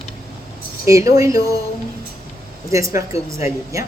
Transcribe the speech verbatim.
Hello, hello, j'espère que vous allez bien.